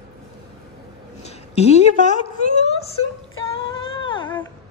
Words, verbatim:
Ih, bagus, suka.